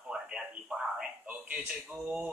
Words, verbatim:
Oh, hati-hati, faham eh? Okey, cikgu.